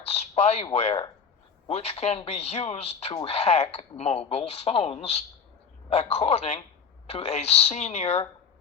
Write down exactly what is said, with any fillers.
spyware, which can be used to hack mobile phones, according to a senior